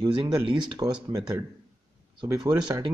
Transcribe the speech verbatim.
using the least cost method. So before starting